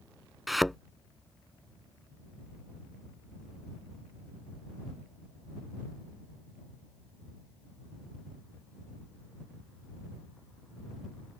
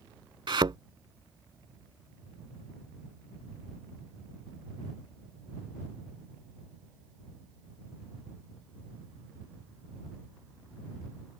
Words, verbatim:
(no speech)